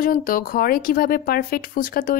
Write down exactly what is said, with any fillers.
পর্যন্ত ঘরে কিভাবে পারফেক্ট ফুচকা তৈরি